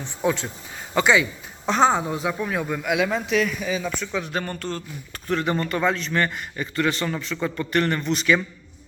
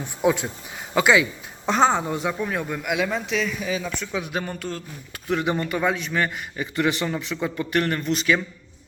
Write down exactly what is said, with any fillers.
w oczy. Ok, aha, no zapomniałbym, elementy e, na przykład, demontu, które demontowaliśmy, e, które są na przykład pod tylnym wózkiem,